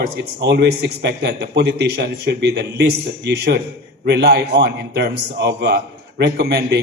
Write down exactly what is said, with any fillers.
It's always expected the politician should be the least you should rely on in terms of uh, recommending